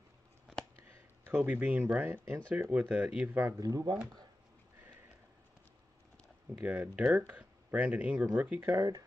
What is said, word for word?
Kobe Bean Bryant insert with a Ivan Lubak. We got Dirk, Brandon Ingram rookie card.